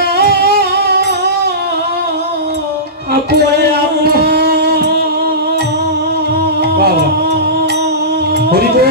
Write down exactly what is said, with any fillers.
Apoe Hori